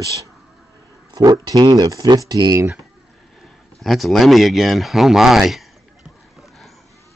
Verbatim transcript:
fourteen of fifteen. That's Lemmy again. Oh my.